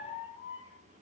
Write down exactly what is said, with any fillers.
(no speech)